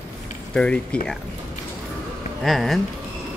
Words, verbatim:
thirty p m And